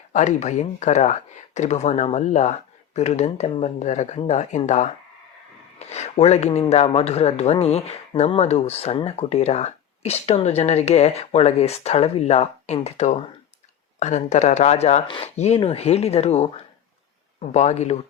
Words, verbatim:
ಅರಿಭಯಂಕರ ತ್ರಿಭುವನ ಮಲ್ಲ ಬಿರುದೆಂತೆಂಬಂದರ ಗಂಡ ಎಂದ. ಒಳಗಿನಿಂದ ಮಧುರ ಧ್ವನಿ, ನಮ್ಮದು ಸಣ್ಣ ಕುಟೀರ, ಇಷ್ಟೊಂದು ಜನರಿಗೆ ಒಳಗೆ ಸ್ಥಳವಿಲ್ಲ ಎಂದಿತು. ಅನಂತರ ರಾಜ ಏನು ಹೇಳಿದರೂ ಬಾಗಿಲು